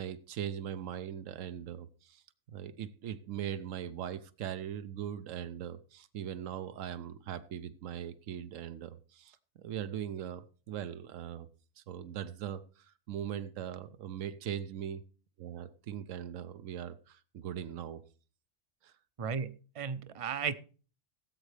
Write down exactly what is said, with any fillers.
I changed my mind, and uh, uh, it it made my wife career good, and uh, even now I am happy with my kid, and uh, we are doing uh, well. Uh, so that's the moment uh, may change me uh, think, and uh, we are good in now. Right. And I